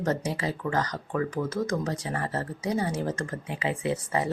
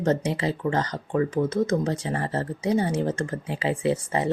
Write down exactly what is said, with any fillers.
ಬದನೆಕಾಯಿ ಕೂಡ ಹಾಕ್ಕೊಳ್ಬೋದು, ತುಂಬ ಚೆನ್ನಾಗಾಗುತ್ತೆ. ನಾನಿವತ್ತು ಬದನೆಕಾಯಿ ಸೇರಿಸ್ತಾ ಇಲ್ಲ.